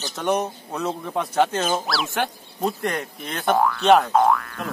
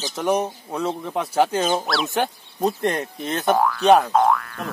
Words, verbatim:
तो चलो उन लोगों के पास जाते हो और उससे पूछते हैं कि ये सब क्या है। चलो।